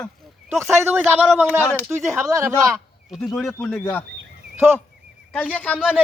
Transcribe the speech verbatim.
তোক চাই তুমি যাবারও বাংলা তুই যে হাবলা হাবলা তুই দৌড়িয়ে পড়নে যা থো কাল গিয়ে কামলা